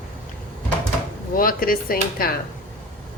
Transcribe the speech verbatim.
Vou acrescentar